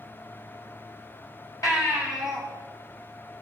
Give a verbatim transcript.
(no speech)